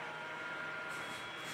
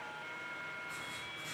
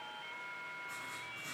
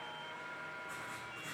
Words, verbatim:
(no speech)